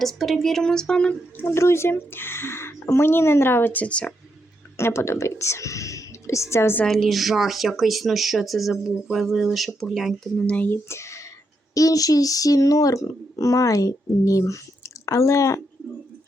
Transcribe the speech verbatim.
Зараз перевіримо з вами, друзі. Мені не подобається це. Не подобається. Ось це взагалі жах якийсь, ну що це за буква, ви лише погляньте на неї. Інші всі нормальні, але